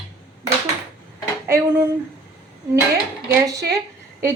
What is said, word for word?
দেখুন এই উনুন নিয়ে গ্যাসে এই